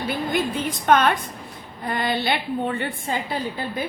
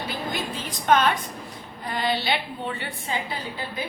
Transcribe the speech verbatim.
With these parts, uh, let mold it set a little bit.